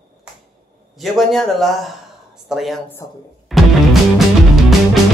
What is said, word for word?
Jawabannya adalah setelah yang satu.